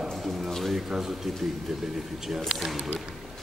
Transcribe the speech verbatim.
Dumnealui e cazul tipic de beneficiar fonduri.